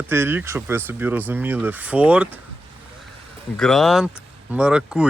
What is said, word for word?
рік, щоб ви собі розуміли, Ford Grand Maracuja.